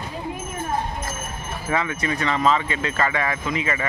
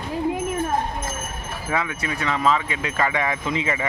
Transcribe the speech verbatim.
இதான் அந்த சின்ன சின்ன மார்க்கெட்டு கடை துணி கடை